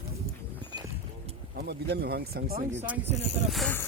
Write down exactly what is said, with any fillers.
Ama bilemiyorum hangisi hangisine gelir. Hangisi hangisine tarafta?